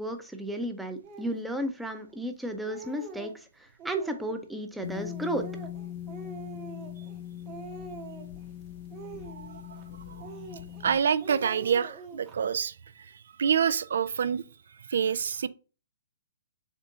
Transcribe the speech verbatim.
works really well. You learn from each other's mistakes and support each other's growth. I like that idea because peers often face